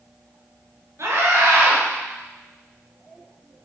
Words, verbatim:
(no speech)